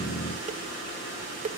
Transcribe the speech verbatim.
(no speech)